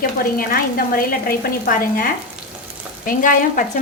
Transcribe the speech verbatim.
போறீங்கன்னா இந்த முறையில் ட்ரை பண்ணி பாருங்கள். வெங்காயம், பச்சை